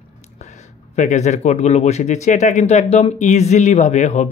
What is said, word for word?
প্যাকেজের কোডগুলো বসিয়ে দিচ্ছি। এটা কিন্তু একদম ইজিলি ভাবে হবে।